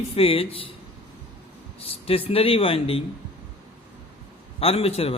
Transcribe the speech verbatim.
phase stationary winding armature